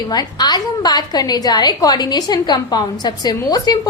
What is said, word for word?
आज हम बात करने जा रहे हैं कोऑर्डिनेशन कंपाउंड, सबसे मोस्ट इम्पोर्टेंट